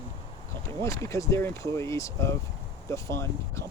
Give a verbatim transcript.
company. Well, it's because they're employees of the fund company.